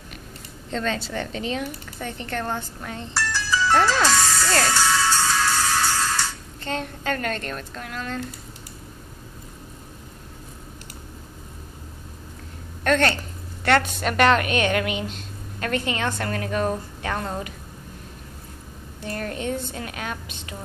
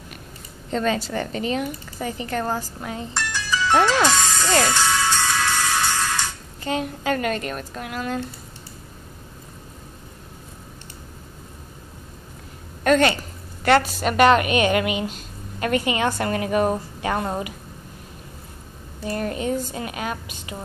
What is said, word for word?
go back to that video, because I think I lost my... Oh no, weird. Okay, I have no idea what's going on then. Okay, that's about it. I mean, everything else I'm going to go download. There is an app store.